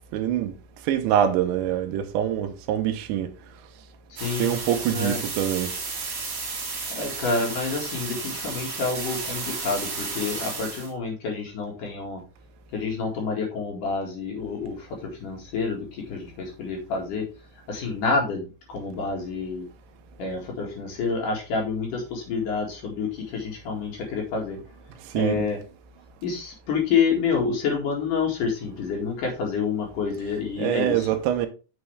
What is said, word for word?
Ele não fez nada, né? Ele é só um, só um bichinho. Sim, tem um pouco disso é. também. É, cara, mas assim, definitivamente é algo complicado, porque a partir do momento que a gente não tem um, que a gente não tomaria como base o, o fator financeiro do que, que a gente vai escolher fazer, assim, nada como base é, o fator financeiro, acho que abre muitas possibilidades sobre o que, que a gente realmente vai querer fazer. Sim. É, isso porque, meu, o ser humano não é um ser simples, ele não quer fazer uma coisa e... É, é exatamente.